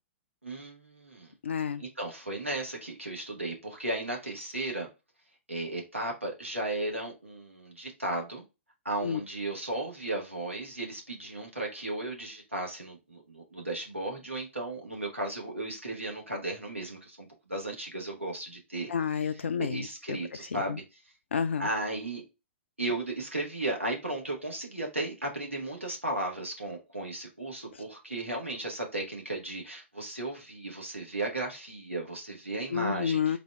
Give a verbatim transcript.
Hum. É. Então, foi nessa que que eu estudei, porque aí na terceira, eh, etapa já era um ditado, Hum. aonde eu só ouvia a voz e eles pediam para que ou eu digitasse no no no dashboard ou então, no meu caso, eu eu escrevia no caderno mesmo, que eu sou um pouco das antigas, eu gosto de ter Ah, eu e também, eu escrito, prefiro. sabe. Aham. Aí eu d escrevia, aí pronto, eu consegui até aprender muitas palavras com com esse curso, porque realmente essa técnica de você ouvir, você ver a grafia, você ver a imagem Uhum.